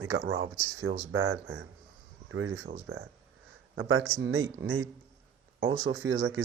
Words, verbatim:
He got robbed. It feels bad, man. It really feels bad. Now back to Nate. Nate also feels like he's